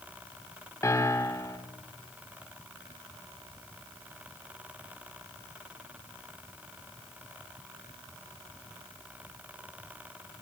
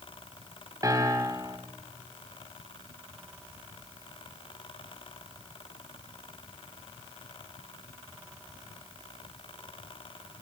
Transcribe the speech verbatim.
(no speech)